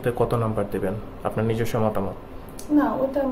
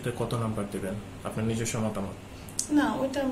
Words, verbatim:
কত নাম্বার দিবেন আপনার নিজস্ব মতামত? না ওটা